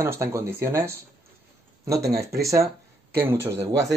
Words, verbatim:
No está en condiciones, no tengáis prisa, que hay muchos desguaces.